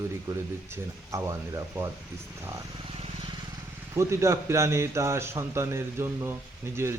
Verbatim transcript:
তৈরি করে দিচ্ছেন আবার নিরাপদ স্থান। প্রতিটা প্রাণী তার সন্তানের জন্য নিজের